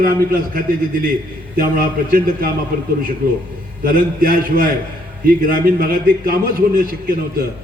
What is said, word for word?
ग्रामीण विकास खात्याची दिली, त्यामुळे हा प्रचंड काम आपण करू शकलो. कारण त्याशिवाय ही ग्रामीण भागातील कामच होणे शक्य नव्हतं.